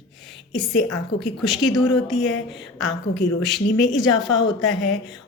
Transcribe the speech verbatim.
इससे आँखों की खुश्की दूर होती है, आँखों की रोशनी में इजाफ़ा होता है